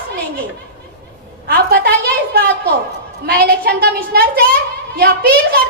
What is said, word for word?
सुनेंगे। आप बताइए इस बात को मैं इलेक्शन कमिश्नर से ये अपील कर